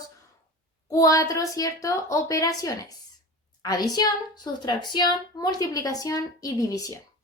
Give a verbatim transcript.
cuatro, ¿cierto?, operaciones. Adición, sustracción, multiplicación y división.